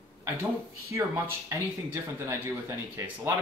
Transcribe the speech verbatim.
I don't hear much anything different than I do with any case. A lot of